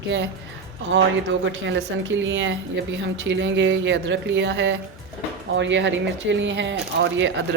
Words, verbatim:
ठीक है। और ये दो गठियाँ लहसुन की लिए हैं, ये भी हम छीलेंगे। ये अदरक लिया है और ये हरी मिर्चें ली हैं और ये अदरक